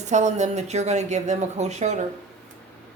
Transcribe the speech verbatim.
telling them that you're going to give them a cold shoulder.